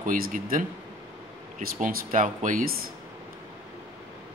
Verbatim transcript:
كويس جدا، ريسبونس بتاعه كويس.